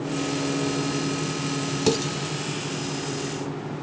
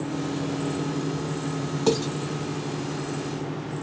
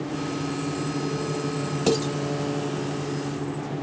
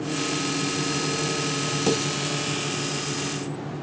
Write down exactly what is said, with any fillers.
(no speech)